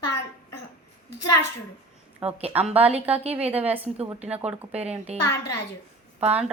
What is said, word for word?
ధృతరాష్ట్రుడు. Okay. అంబాలికకి వేదవ్యాసునికి పుట్టిన కొడుకు పేరేంటి? పాండ్రాజు. పాండ్ర